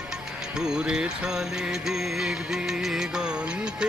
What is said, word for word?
ঘুরে চলে দিক দিগন্তে।